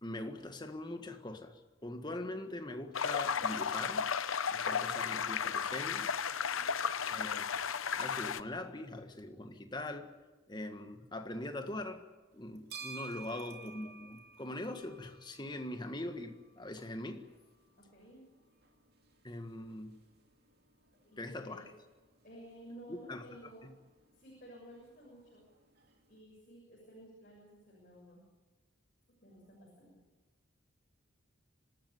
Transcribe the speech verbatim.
me gusta hacer muchas cosas. Puntualmente me gusta dibujar, me gusta hacer mis dibujos de cómic, eh, a veces dibujo con lápiz, a veces dibujo con digital. Eh, aprendí a tatuar, no lo hago como, como negocio, pero sí en mis amigos y a veces en mí. Okay. Eh, ¿Tenés tatuajes? Eh, no, uh, no tatuajes. Sí, pero me gusta mucho. Y sí, estoy en mis planes de hacerme uno. Me gusta bastante.